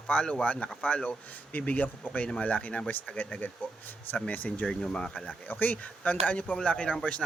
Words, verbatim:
follow ha, naka-follow, bibigyan ko po kayo ng mga lucky numbers agad-agad po sa messenger nyo mga kalaki. Okay, tandaan nyo po ang lucky numbers na